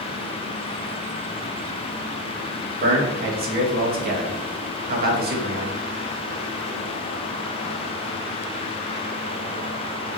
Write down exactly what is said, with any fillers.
Burn and cigarette roll together. How about the Superman?